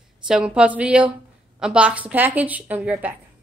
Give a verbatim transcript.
So I'm going to pause the video, unbox the package, and I'll be right back.